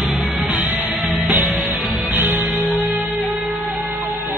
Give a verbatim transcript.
(no speech)